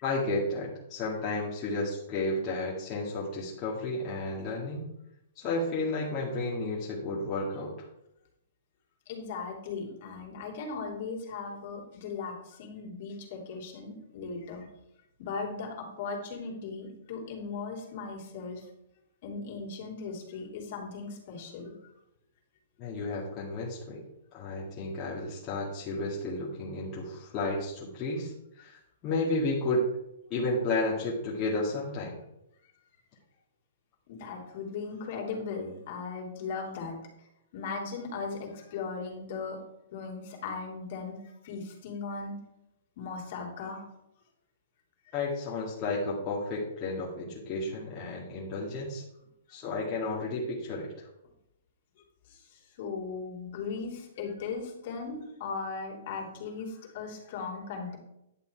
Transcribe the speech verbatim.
I get that. Sometimes you just crave that sense of discovery and learning. So I feel like my brain needs a good workout. Exactly, and I can always have a relaxing beach vacation later. But the opportunity to immerse myself in ancient history is something special. Well, you have convinced me. I think I will start seriously looking into flights to Greece. Maybe we could even plan a trip together sometime. That would be incredible. I'd love that. Imagine us exploring the ruins and then feasting on moussaka. It sounds like a perfect blend of education and indulgence, so I can already picture it. So, Greece it is then, or at least a strong contender.